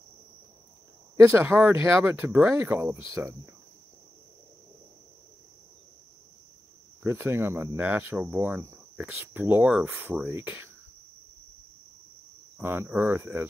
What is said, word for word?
It's a hard habit to break all of a sudden. Good thing I'm a natural-born explorer freak on Earth as